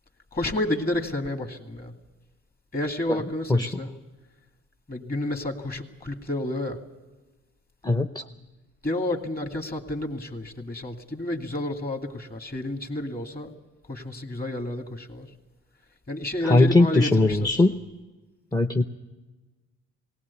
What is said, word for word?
Koşmayı da giderek sevmeye başladım ya. Eğer şeye odaklanırsan Koşu. işte. Ve günün mesela koşu kulüpleri oluyor ya. Evet. Genel olarak günün erken saatlerinde buluşuyor işte beş altı gibi ve güzel rotalarda koşuyorlar. Şehrin içinde bile olsa koşması güzel yerlerde koşuyorlar. Yani işe eğlenceli bir Hiking hale düşünür getirmişler. müsün? Hiking.